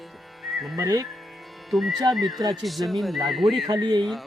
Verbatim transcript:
number एक, तुमच्या मित्राची जमीन लागवडीखाली येईल